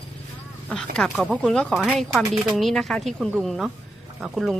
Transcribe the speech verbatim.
กราบขอบพระคุณก็ขอให้ความดีตรงนี้นะคะที่คุณลุงเนาะคุณลุง